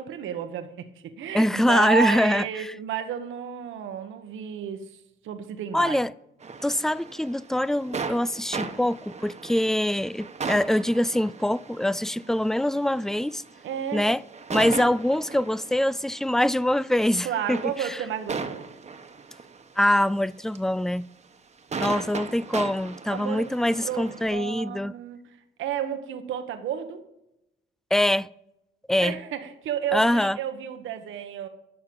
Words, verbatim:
primeiro, obviamente. É claro. Mas, mas eu não, não vi sobre se tem mais. Olha, tu sabe que do Thor eu, eu assisti pouco, porque eu digo assim, pouco, eu assisti pelo menos uma vez, é. né? Mas alguns que eu gostei, eu assisti mais de uma vez. Claro, qual foi o que você mais gostou? Ah, Amor e Trovão, né? Nossa, não tem como. Tava Amor muito mais descontraído. É um que o Thor tá gordo? É, é. que eu, eu, uh-huh. eu vi o desenho